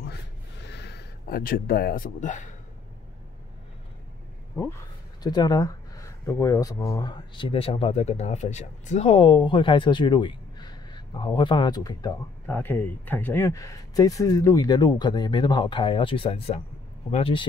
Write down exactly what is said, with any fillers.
安全带啊什么的。哦，就这样啦。如果有什么新的想法，再跟大家分享。之后会开车去露营，然后会放在主频道，大家可以看一下。因为这一次露营的路可能也没那么好开，要去山上，我们要去。